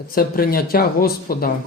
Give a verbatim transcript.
Це прийняття Господа